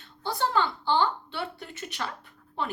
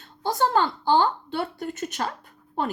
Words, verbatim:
O zaman A dört ile üçü çarp on